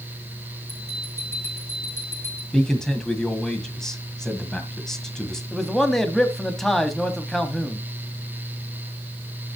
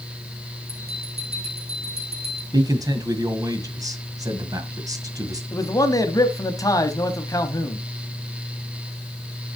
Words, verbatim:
Be content with your wages, said the Baptist to the... It was the one they had ripped from the ties north of Calhoun.